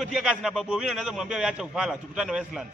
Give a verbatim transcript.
Tia kazi na Babu Owino naweza mwambia acha ufala tukutane Westlands.